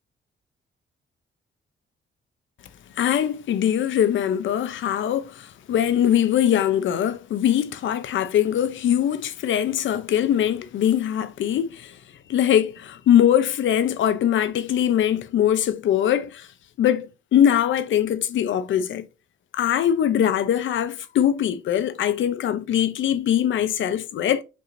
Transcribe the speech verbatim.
And do you remember how, when we were younger, we thought having a huge friend circle meant being happy? Like, more friends automatically meant more support. But now I think it's the opposite. I would rather have two people I can completely be myself with